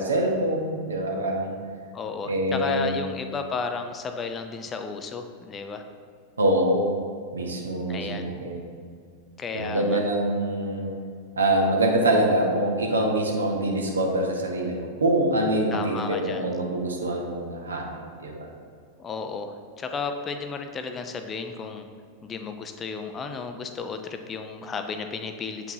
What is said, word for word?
cellphone, 'di ba, parang, Oo, tsaka yung eh iba parang sabay lang din sa uso, 'di ba? Oo, mismo, Ayan, mismo, eh. kaya nga. Maganda ng, ah, maganda talaga kung ikaw mismo ang di-discover sa sarili mo kung ano yung Tama ka ma-fi-feel diyan. mo o magugustuhan mong hanap, 'di ba? Oo, tsaka puwede mo rin talagang sabihin kung hindi mo gusto yung ano, gusto o trip yung hobby na pinipilit